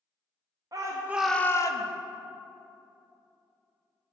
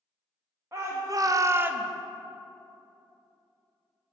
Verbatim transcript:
Have fun!